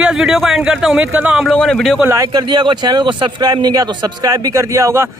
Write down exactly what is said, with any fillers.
इस वीडियो को एंड करते हैं। उम्मीद करता हूँ आप लोगों ने वीडियो को लाइक कर दिया होगा, चैनल को सब्सक्राइब नहीं किया तो सब्सक्राइब भी कर दिया होगा।